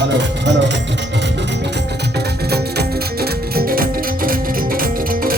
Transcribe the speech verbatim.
Hello, hello.